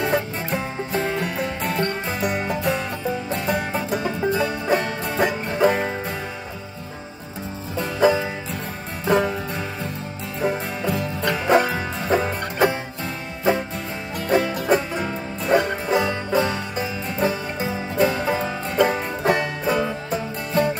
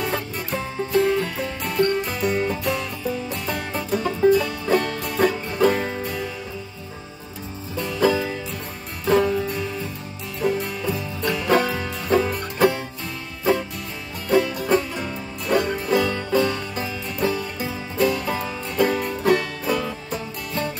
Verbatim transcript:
(no speech)